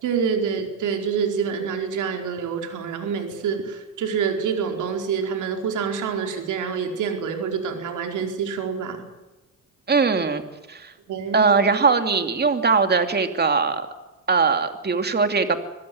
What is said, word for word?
对对对对，就是基本上是这样一个流程。然后每次就是这种东西，他们互相上的时间，然后也间隔一会儿，就等它完全吸收吧。嗯，呃，对。然后你用到的这个呃，比如说这个